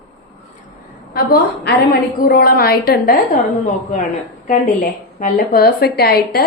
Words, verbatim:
അപ്പോ അരമണിക്കൂറോളം ആയിട്ടുണ്ട്. തുറന്ന് നോക്കുകയാണ്. കണ്ടില്ലേ, നല്ല പെർഫെക്റ്റ് ആയിട്ട്